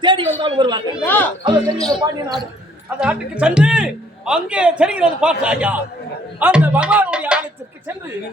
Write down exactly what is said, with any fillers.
தேடி வந்தாலும் வருவார்கள். அவர் தெரிந்த பாண்டிய நாடு அந்த நாட்டுக்கு சென்று அங்கே தெரிகிறது பார்த்தாயா அந்த பகவானுடைய ஆலயத்திற்கு சென்று